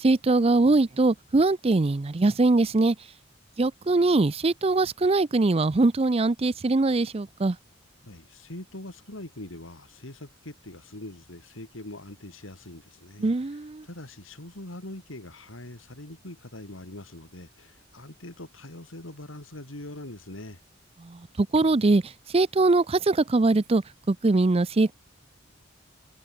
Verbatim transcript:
政党が多いと不安定になりやすいんですね。逆に政党が少ない国は本当に安定するのでしょうか？はい、政党が少ない国では政策決定がスムーズで政権も安定しやすいんですうーね。ん。ただし少数派の意見が反映されにくい課題もありますので、安定と多様性のバランスが重要なんですね。ところで政党の数が変わると国民の生